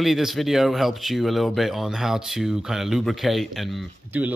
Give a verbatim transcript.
Hopefully this video helped you a little bit on how to kind of lubricate and do a little